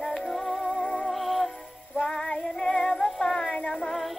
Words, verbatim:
Why you never find among